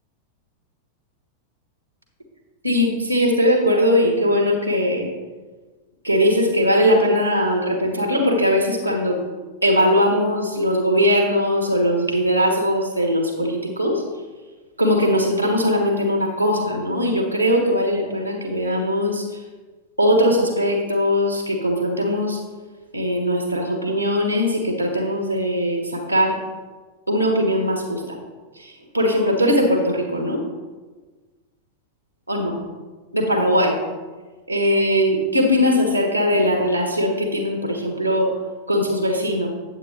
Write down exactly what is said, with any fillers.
Sí, sí, estoy de acuerdo y qué bueno que que dices que vale la pena repensarlo, porque a veces cuando evaluamos los gobiernos o los liderazgos de los políticos, como que nos centramos solamente en una cosa, ¿no? Y yo creo que vale la pena que veamos otros aspectos, que confrontemos, eh, nuestras opiniones y que tratemos de sacar una opinión más justa. Por ejemplo, tú eres de Puerto Rico, ¿no? ¿O no? De Paraguay. Eh, ¿qué opinas acerca de la relación que tienen, por ejemplo, con sus vecinos?